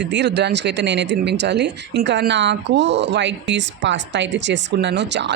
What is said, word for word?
ఇది రుద్రాంశకి అయితే నేనే తినిపించాలి. ఇంకా నాకు వైట్ పీస్ పాస్తా అయితే చేసుకున్నాను. చాలా